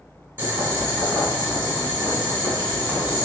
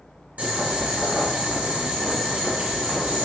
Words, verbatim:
(no speech)